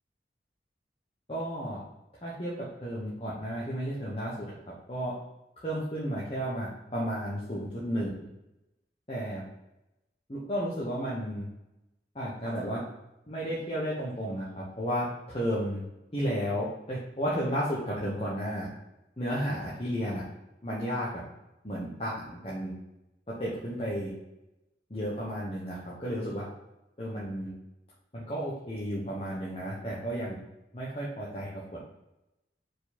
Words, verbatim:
ก็ถ้าเทียบกับเทอมก่อนหน้าที่ไม่ใช่เทอมล่าสุดอะครับก็เพิ่มขึ้นมาแค่ประมาณประมาณศูนย์จุดหนึ่งแต่ก็รู้สึกว่ามันอาจจะแบบว่าไม่ได้เทียบได้ตรงๆนะครับเพราะว่าเทอมที่แล้วเอ้ยเพราะว่าเทอมล่าสุดกับเทอมก่อนหน้าเนื้อหาที่เรียนอ่ะมันยากแบบเหมือนต่างกันสเต็ปขึ้นไปเยอะประมาณหนึ่งนะครับก็เลยรู้สึกว่าเออมันมันก็โอเคอยู่ประมาณหนึ่งนะแต่ก็ยังไม่ค่อยพอใจกับผล